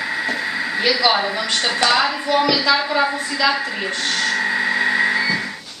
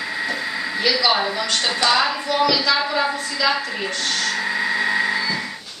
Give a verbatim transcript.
E agora vamos tapar e vou aumentar para a velocidade três.